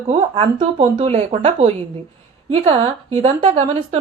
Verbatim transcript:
అంతు పొంతు లేకుండా పోయింది. ఇక ఇదంతా గమనిస్తున్న